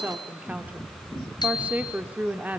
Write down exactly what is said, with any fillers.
self-encounter, far safer through an ad